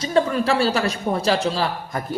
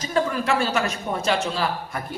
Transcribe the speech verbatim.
tinda pun kami katakan si pohon cacong lah haki